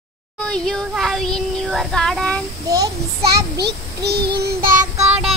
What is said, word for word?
you have in your garden? There is a big tree in the garden.